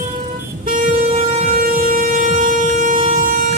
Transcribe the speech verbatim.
(no speech)